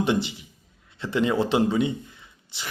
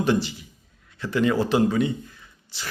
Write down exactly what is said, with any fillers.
던지기 했더니 어떤 분이